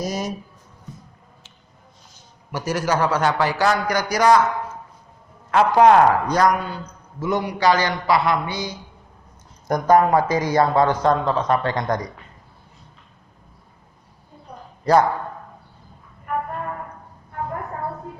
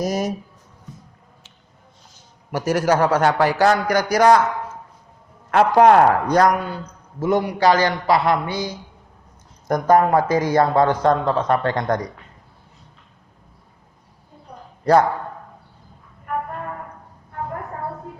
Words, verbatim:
materi sudah Bapak sampaikan. Kira-kira apa yang belum kalian pahami tentang materi yang barusan Bapak sampaikan tadi? Ya. Apa apa solusi